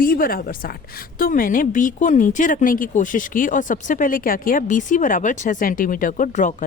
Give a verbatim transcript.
B बराबर साठ। तो मैंने बी को नीचे रखने की कोशिश की और सबसे पहले क्या किया, बी सी बराबर छः सेंटीमीटर को ड्रॉ कर